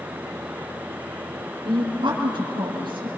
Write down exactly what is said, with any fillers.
In modern topology,